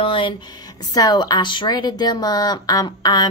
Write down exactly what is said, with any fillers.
done. So I shredded them up. I'm, I'm